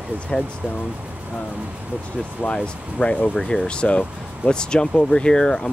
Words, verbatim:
his headstone, um, which just lies right over here. So let's jump over here. I'm